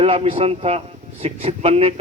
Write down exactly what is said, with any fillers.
पहला मिशन था शिक्षित बनने का।